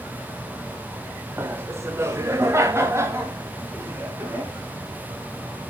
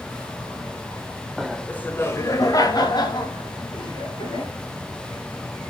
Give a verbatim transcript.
(no speech)